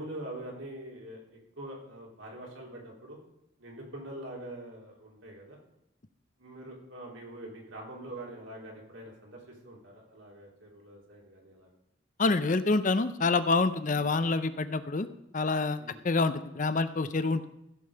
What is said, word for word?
భూములు అవన్నీ ఎక్కువ ఆహ్, భారీ వర్షాలు పడ్డప్పుడు నిండు కుండల్లాగా ఉంటాయి గదా! మీరు ఆహ్, మీ ఊ మీ గ్రామంలో గాని, అలా గాని ఎప్పుడైనా సందర్శిస్తూ ఉంటారా? అలాగా చెరువుల సైడ్ గాని అలాగా? అవునండి. వెళ్తూ ఉంటాను. చాలా బావుంటుంది. ఆ వానలవి పడినప్పుడు చాలా హ్మ్. చక్కగా ఉంటుంది. గ్రామానికి ఒక చెరువుంటుంది.